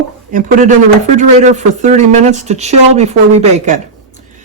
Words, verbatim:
and put it in the refrigerator for thirty minutes to chill before we bake it.